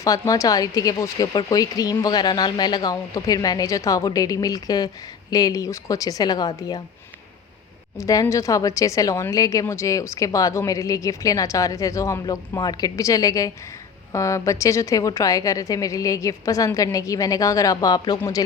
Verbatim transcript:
फातिमा चाह रही थी कि वो उसके ऊपर कोई क्रीम वगैरह ना मैं लगाऊं, तो फिर मैंने जो था वो डेयरी मिल्क ले ली, उसको अच्छे से लगा दिया। देन जो था बच्चे सैलून ले गए मुझे, उसके बाद वो मेरे लिए गिफ्ट लेना चाह रहे थे तो हम लोग मार्केट भी चले गए। बच्चे जो थे वो ट्राई कर रहे थे मेरे लिए गिफ्ट पसंद करने की। मैंने कहा अगर अब आप लोग मुझे